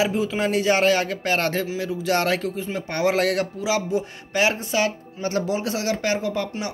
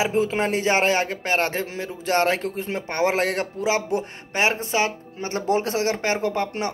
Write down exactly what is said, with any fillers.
भी उतना नहीं जा रहा है, आगे पैर आधे में रुक जा रहा है क्योंकि उसमें पावर लगेगा। पूरा पैर के साथ मतलब बॉल के साथ अगर पैर को आप अपना